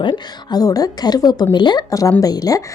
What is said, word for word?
அதோட கருவேப்பமில்லை, ரம்பையில்